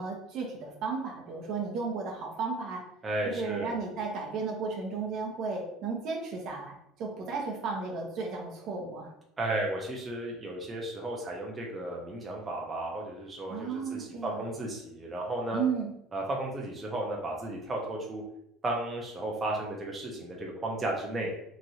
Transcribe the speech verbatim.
呃，具体的方法，比如说你用过的好方法，哎，就是让是。你在改变的过程中间会能坚持下来，就不再去犯这个倔强的错误啊？哎，我其实有些时候采用这个冥想法吧，或者是说就是自哦，己放空这样。自己，然后呢，嗯。呃，放空自己之后呢，把自己跳脱出当时候发生的这个事情的这个框架之内。